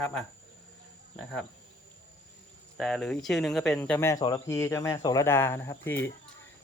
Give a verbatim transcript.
ครับอ่ะนะครับแต่หรืออีกชื่อหนึ่งก็เป็นเจ้าแม่โสระพีเจ้าแม่โสระดานะครับที่